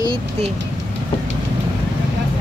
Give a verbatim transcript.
eighty.